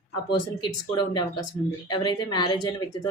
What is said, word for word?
ఆ person kids కూడా ఉండే అవకాశం ఉంది. ఎవరైతే మ్యారేజ్ అయిన వ్యక్తితో